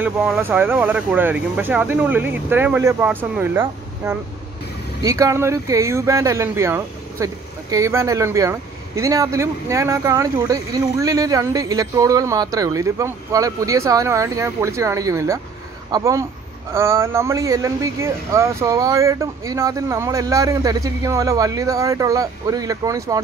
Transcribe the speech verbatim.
പോകാനുള്ള സാധ്യത വളരെ കൂടുതലായിരിക്കും. പക്ഷേ അതിനുള്ളിൽ ഇത്രയും വലിയ പാർട്സ് ഒന്നുമില്ല. ഞാൻ ഈ കാണുന്ന ഒരു K U band L N B ആണ്, set K U band L N B ആണ്. ഇതിനകത്തിലും ഞാൻ ആ കാണിച്ചുകൊണ്ട് ഇതിനുള്ളിൽ രണ്ട് ഇലക്ട്രോഡുകൾ മാത്രമേ ഉള്ളൂ. ഇതിപ്പം വളരെ പുതിയ സാധനമായിട്ട് ഞാൻ പൊളിച്ച് കാണിക്കുന്നില്ല. അപ്പം നമ്മൾ ഈ എൽ എൻ ബിക്ക് സ്വാഭാവികമായിട്ടും ഇതിനകത്ത് നമ്മളെല്ലാവരും ധരിച്ചിരിക്കുന്ന പോലെ വലുതായിട്ടുള്ള ഒരു ഇലക്ട്രോണിക്സ്